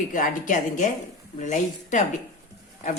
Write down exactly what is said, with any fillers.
அடிக்காதீங்க, லைட்டா அப்படி அப்படி